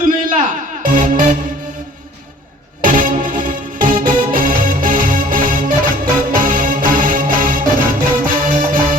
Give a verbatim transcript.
ಇಲ್ಲ.